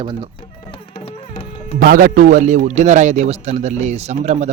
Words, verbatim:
ಭಾಗ ಟೂ ಅಲ್ಲಿ ಉದ್ದಿನರಾಯ ದೇವಸ್ಥಾನದಲ್ಲಿ ಸಂಭ್ರಮದ